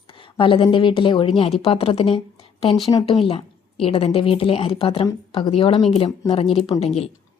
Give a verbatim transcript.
വലതൻ്റെ വീട്ടിലെ ഒഴിഞ്ഞ അരിപ്പാത്രത്തിന് ടെൻഷൻ ഒട്ടുമില്ല. ഇടതൻ്റെ വീട്ടിലെ അരിപ്പാത്രം പകുതിയോളമെങ്കിലും നിറഞ്ഞിരിപ്പുണ്ടെങ്കിൽ